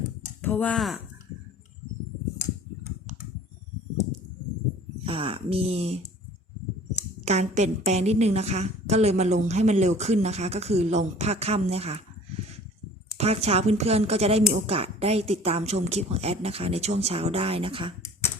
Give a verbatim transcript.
เพราะว่ามีการเปลี่ยนแปลงนิดนึงนะคะก็เลยมาลงให้มันเร็วขึ้นนะคะก็คือลงภาคค่ำเนี่ยค่ะภาคเช้าเพื่อนๆก็จะได้มีโอกาสได้ติดตามชมคลิปของแอดนะคะในช่วงเช้าได้นะคะ